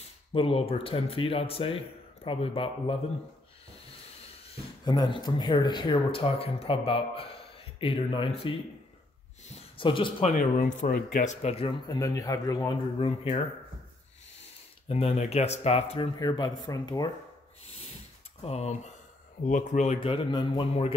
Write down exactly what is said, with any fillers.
a little over ten feet, I'd say, probably about eleven. And then from here to here, we're talking probably about eight or nine feet. So just plenty of room for a guest bedroom. And then you have your laundry room here. And then a guest bathroom here by the front door. Um, will look really good. And then one more